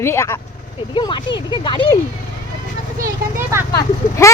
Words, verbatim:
এদিকে মাটি এদিকে গাড়ি এখান থেকে পাক পাচ্ছে।